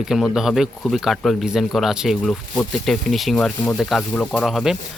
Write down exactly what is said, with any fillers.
এর মধ্যে হবে, খুবই কাটওয়ার্ক ডিজাইন করা আছে, এগুলো প্রত্যেকটা ফিনিশিং ওয়ার্কের মধ্যে কাজগুলো করা হবে।